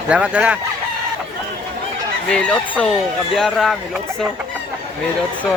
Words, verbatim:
Salamat na. Milotso, kabyara, milotso. Milotso.